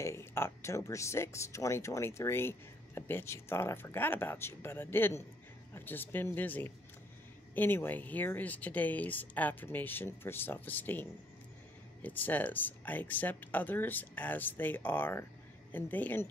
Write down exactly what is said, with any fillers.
October sixth, twenty twenty-three. I bet you thought I forgot about you, but I didn't. I've just been busy. Anyway, here is today's affirmation for self-esteem. It says, I accept others as they are, and they in